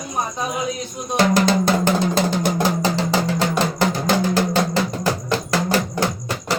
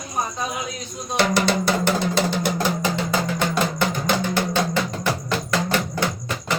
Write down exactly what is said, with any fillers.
মাতাল ইস্যু তো